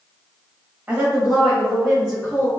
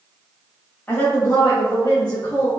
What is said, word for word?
I said the blowing of the winds are cold.